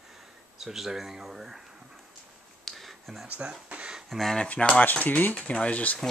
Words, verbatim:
switches everything over. And that's that. And then if you're not watching T V, you can always just